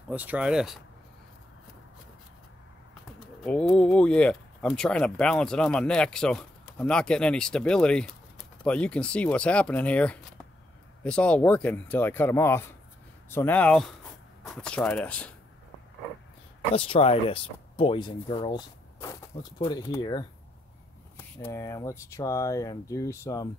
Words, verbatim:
Let's try this. Oh, yeah. I'm trying to balance it on my neck, so I'm not getting any stability. But you can see what's happening here. It's all working until I cut them off. So now, let's try this. Let's try this, boys and girls. Let's put it here. And let's try and do some